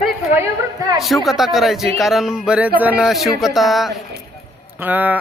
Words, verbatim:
शिवकथा करायची, कारण बरेच जण शिवकथा